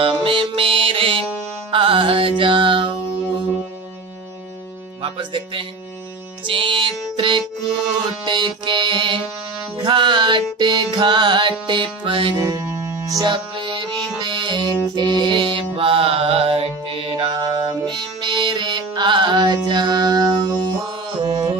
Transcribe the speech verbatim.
में मेरे आ जाओ। वापस देखते हैं। चित्रकूट के घाट घाट पर शबरी देखे बाट, राम मेरे आ जाओ।